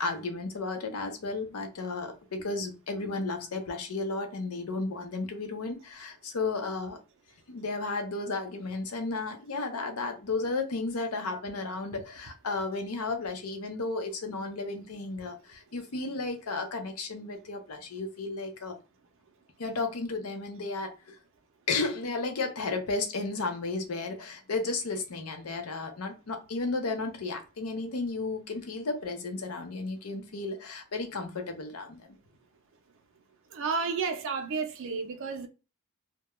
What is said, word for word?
arguments about it as well, but uh, because everyone loves their plushie a lot and they don't want them to be ruined, so uh, they have had those arguments. And uh, yeah, that, that those are the things that happen around uh, when you have a plushie. Even though it's a non-living thing, uh, you feel like a connection with your plushie. You feel like uh, you're talking to them, and they are they are like your therapist in some ways, where they're just listening, and they're uh, not not even though they're not reacting anything, you can feel the presence around you, and you can feel very comfortable around them. Uh, yes, obviously, because